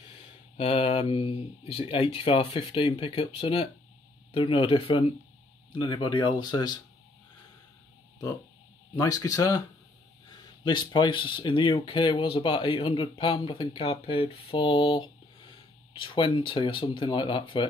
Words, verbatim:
Um, is it eighty-five fifteen pickups in it? They're no different than anybody else's. But nice guitar. List price in the U K was about eight hundred pounds. I think I paid four twenty or something like that for it.